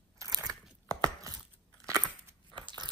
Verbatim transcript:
(no speech)